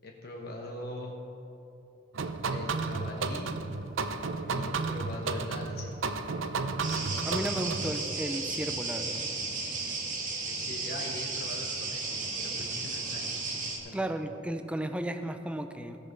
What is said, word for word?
He probado el jabalí, he probado el alce. A mí no me gustó el, el ciervo, la verdad. Sí, ya, y he probado los conejos, pero prefiero el alce. Claro, el, el conejo ya es más como que